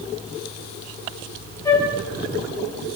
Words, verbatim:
(no speech)